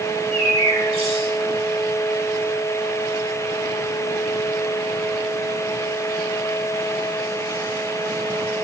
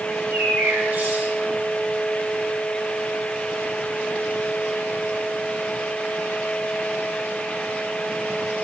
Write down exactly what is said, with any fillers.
(no speech)